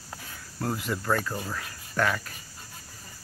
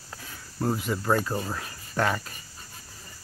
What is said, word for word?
moves the brake over back.